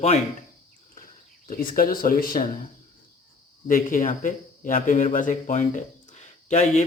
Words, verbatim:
Point. तो इसका जो सॉल्यूशन है देखिए यहाँ पे यहाँ पे मेरे पास एक पॉइंट है, क्या ये